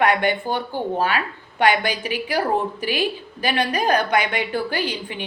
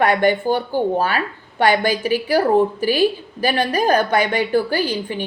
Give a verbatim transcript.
pi by four க்கு one, pi by three க்கு root three, then வந்து pi by two க்கு infinity.